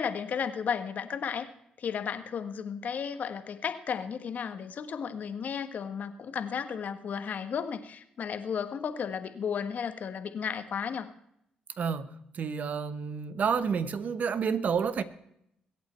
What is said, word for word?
Là đến cái lần thứ bảy này bạn cất bại ấy, thì là bạn thường dùng cái, gọi là, cái cách kể như thế nào để giúp cho mọi người nghe, kiểu, mà cũng cảm giác được là vừa hài hước này, mà lại vừa không có, kiểu là, bị buồn hay là, kiểu là, bị ngại quá nhỉ? Ờ, thì, ờ, đó, thì mình cũng đã biến tấu nó thành